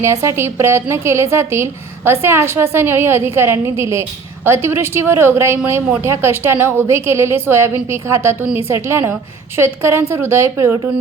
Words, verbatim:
देण्यासाठी प्रयत्न केले जातील असे आश्वासन यावेळी अधिकाऱ्यांनी दिले। अतिवृष्टी व रोगराईमुळे मोठ्या कष्टानं उभे केलेले सोयाबीन पीक हातातून निसटल्यानं शेतकऱ्यांचं हृदय पिळवटून